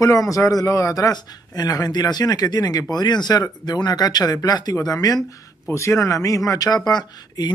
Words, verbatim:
Después lo vamos a ver del lado de atrás, en las ventilaciones que tienen, que podrían ser de una cacha de plástico también, pusieron la misma chapa y